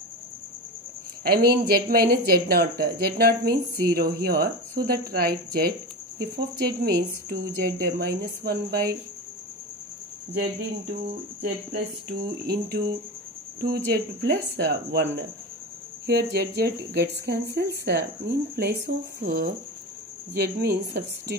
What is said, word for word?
I mean z minus z naught. Z naught means zero here. So that write z. F of z means two z minus one by z into z plus two into two z plus uh, one. Here z z gets cancels. Uh, in place of uh, z means substitute